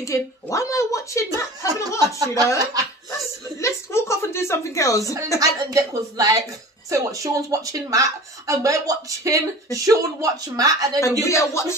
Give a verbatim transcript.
thinking, why am I watching that having a watch, you know? Let's, let's walk off and do something else. And, and, and Nick was like, so what, Sean's watching Matt, and we're watching Sean watch Matt, and then and you we are watching